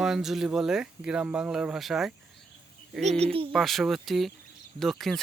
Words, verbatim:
অঞ্জলি বলে গ্রাম বাংলার ভাষায়। এই পার্শ্ববর্তী দক্ষিণ